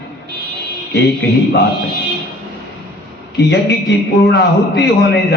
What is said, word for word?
एक ही बात है कि यज्ञ की पूर्णाहुति होने